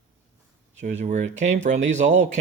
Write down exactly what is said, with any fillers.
Shows you where it came from. These all came